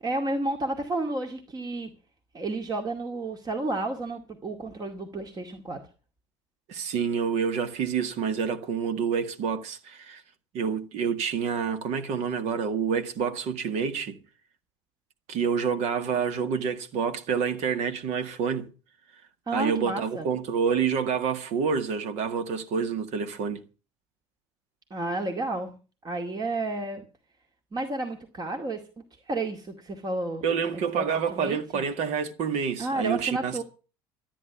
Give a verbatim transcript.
É, o meu irmão tava até falando hoje que ele joga no celular usando o o controle do PlayStation quatro. Sim, eu, eu já fiz isso, mas era com o do Xbox. Eu, eu tinha, como é que é o nome agora? O Xbox Ultimate, que eu jogava jogo de Xbox pela internet no iPhone. Aí Ah, eu que botava o massa. controle e jogava Forza, jogava outras coisas no telefone. Ah, legal. Aí é. Mas era muito caro? Esse- O que era isso que você falou? Eu lembro que eu Xbox pagava quarenta Ultimate? quarenta reais por mês. Ah, era Aí uma eu tinha, assinatura.